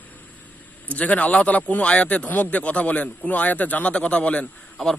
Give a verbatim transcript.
যেখানে আল্লাহ তাআলা কোনো আয়াতে ধমক দিয়ে কথা বলেন, কোনো আয়াতে জান্নাতে কথা বলেন, আবার